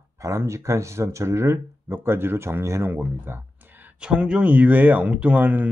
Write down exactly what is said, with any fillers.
바람직한 시선 처리를 몇 가지로 정리해 놓은 겁니다. 청중 이외에 엉뚱한